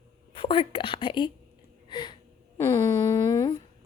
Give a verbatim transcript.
Poor guy. Aww.